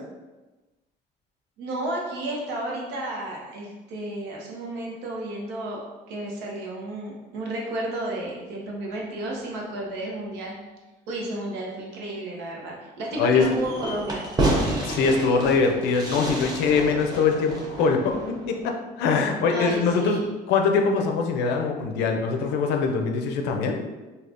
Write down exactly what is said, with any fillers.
No, aquí estaba ahorita, este, hace un momento viendo que me salió un, un recuerdo de, del dos mil veintidós y me acordé del Mundial. Uy, ese Mundial fue increíble, la verdad. Lástima que Ay, no es- jugó Colombia. sí, estuvo re divertido. No, si yo eché de menos todo el tiempo Colombia. Oye, eh, Ay, nosotros, sí. ¿cuánto tiempo pasamos sin ir al mundial? Nosotros fuimos al del dos mil dieciocho también.